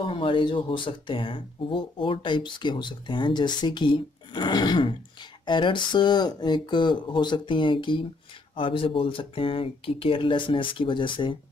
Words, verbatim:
तो हमारे जो हो सकते हैं वो और टाइप्स के हो सकते हैं, जैसे कि एरर्स एक हो सकती हैं कि आप इसे बोल सकते हैं कि केयरलेसनेस की वजह से